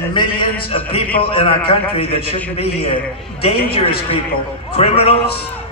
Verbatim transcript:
And millions of people in our country that shouldn't be here, dangerous people, criminals,